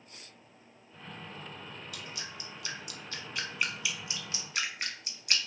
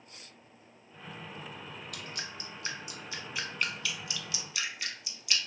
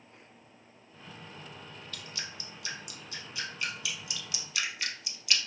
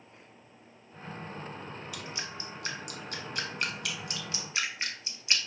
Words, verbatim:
(no speech)